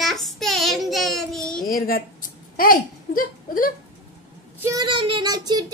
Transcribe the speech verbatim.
ఏం చేయని చూడండి నా చుట్టూ